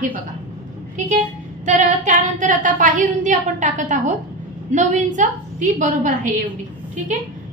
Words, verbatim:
हे बघा, ठीक आहे। तर त्यानंतर आता बाही रुंदी आपण टाकत आहोत नऊ इंच, ती बरोबर आहे एवढी, ठीक आहे।